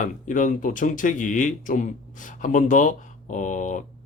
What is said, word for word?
이런 또 정책이 좀 한 번 더 어